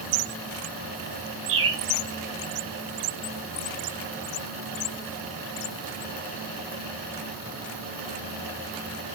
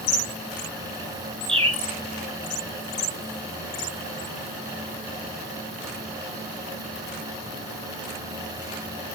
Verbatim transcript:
(no speech)